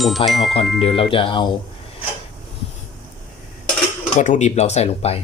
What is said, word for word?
สมุนไพรออกก่อนเดี๋ยวเราจะเอาวัตถุดิบเราใส่ลงไป